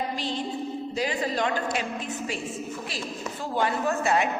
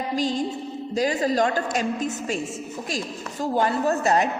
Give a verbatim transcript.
That means there is a lot of empty space. Okay, so one was that